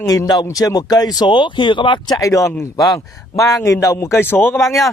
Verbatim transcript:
nghìn đồng trên một cây số khi các bác chạy đường. Vâng, ba nghìn đồng một cây số các bác nhá.